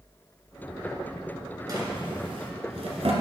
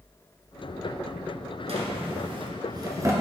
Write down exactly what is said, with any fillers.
(no speech)